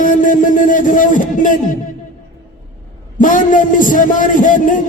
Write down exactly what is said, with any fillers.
የምንነግረው ይሄንን ማን ነው የሚሰማን? ይሄንን